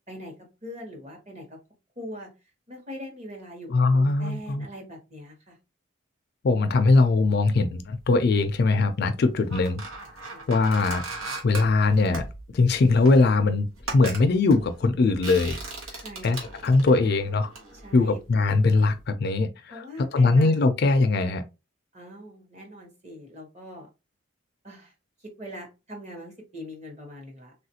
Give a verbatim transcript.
ไปไหนกับเพื่อน หรือว่าไปไหนกับครอบครัว ไม่ค่อยได้มีเวลาอยู่อ๋กับแฟน อ อะไรแบบเนี้ยค่ะ โอ้ มันทำให้เรามองเห็นตัวเองใช่ไหมครับ ณ จุด ๆ หนึ่งว่า เวลาเนี่ย จริง ๆ แล้วเวลามันเหมือนไม่ได้อยู่กับคนอื่นเลย ใช่ แม้กระทั่งตัวเองเนาะ ใชอยู่กับ่ งานเป็นหลักแบบนี้ เพราะว่าแมแล้วตอน้กรนนั้นัี่่ง เราแก้ยังไงครับ? อ้าว แน่นอนสิ เราก็ คิดไว้แล้ว ทำงานมาตั้ง สิบ ปี มีเงินประมาณหนึ่งแล้ว